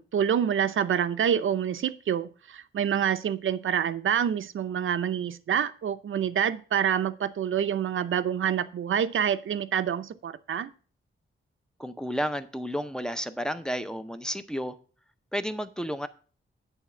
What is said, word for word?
tulong mula sa barangay o munisipyo? May mga simpleng paraan ba ang mismong mga mangingisda o komunidad para magpatuloy yung mga bagong hanap buhay kahit limitado ang suporta? Kung kulang ang tulong mula sa barangay o munisipyo, pwedeng magtulungan